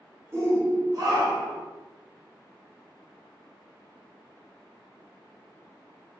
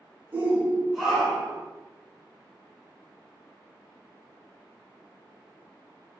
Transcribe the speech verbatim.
(no speech)